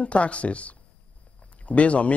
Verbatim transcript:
taxes based on